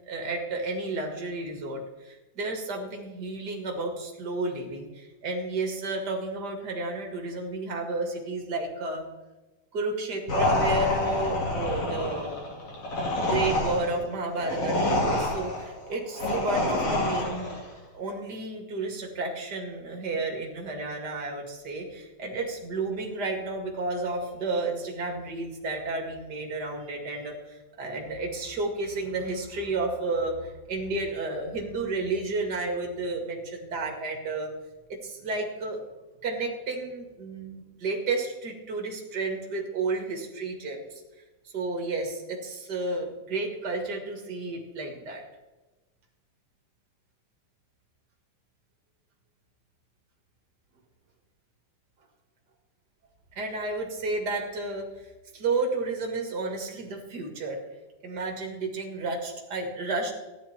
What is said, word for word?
uh, at the, any luxury resort. There's something healing about slow living. And yes, uh, talking about Haryana tourism, we have uh, cities like uh, Kurukshetra, where uh, uh, the great war of Mahabharata took place. So it's one of the main only tourist attraction here in Haryana, I would say, and it's blooming right now because of the Instagram reels that are being made around it, and uh, and it's showcasing the history of uh, Indian uh, Hindu religion. I would uh, mention that, and uh, it's like uh, connecting mm, latest t- tourist trends with old history gems. So yes, it's a great culture to see it like that. And I would say that uh, slow tourism is honestly the future. Imagine ditching rushed, I, rushed